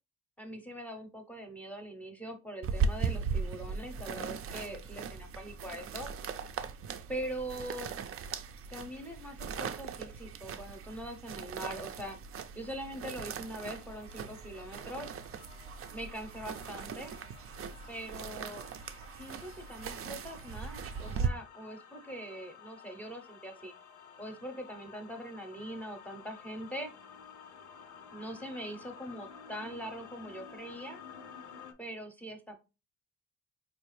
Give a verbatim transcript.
A mí sí me daba un poco de miedo al inicio por el tema de los tiburones, la verdad es que le tenía pánico a eso, pero también es más esfuerzo físico cuando tú nadas en el mar, o sea, yo solamente lo hice una vez, fueron cinco kilómetros, me cansé bastante, pero siento que también flotas más, o sea, o es porque, no sé, yo lo sentí así, o es porque también tanta adrenalina o tanta gente no se me hizo como tan largo como yo creía, pero sí está